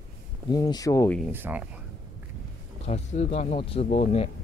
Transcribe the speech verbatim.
銀松院さん、春日の局